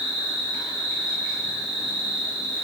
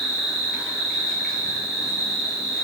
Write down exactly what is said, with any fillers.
(no speech)